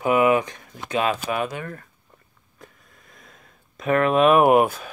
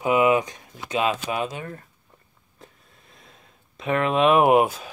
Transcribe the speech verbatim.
Park, The Godfather, parallel of